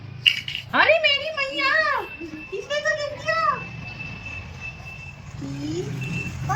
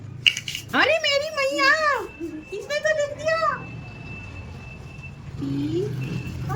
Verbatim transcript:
अरे मेरी मैया, इसमें तो देख दिया।